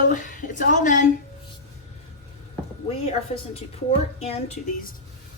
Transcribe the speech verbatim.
So it's all done. We are fixing to pour into these